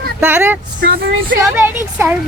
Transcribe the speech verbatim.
તારે strawberry strawberry